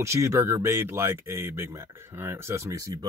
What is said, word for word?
cheeseburger made like a Big Mac. All right, sesame seed bun.